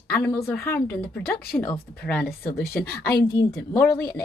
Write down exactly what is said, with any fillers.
animals are harmed in the production of the Piranha solution, I am deemed morally and